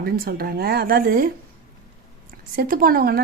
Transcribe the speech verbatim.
அப்படின்னு சொல்கிறாங்க. அதாவது செத்து போனவங்கன்னா